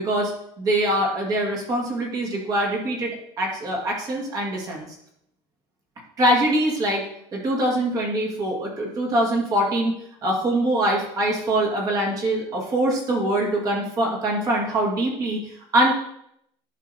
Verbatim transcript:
because they are their responsibilities require repeated ac- uh, accents and dissents. Tragedies like the two thousand twenty-four, uh, two thousand fourteen uh, Humbo ice, icefall avalanche uh, forced the world to confront confront how deeply